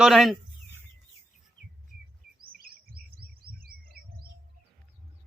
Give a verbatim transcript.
તો નહીં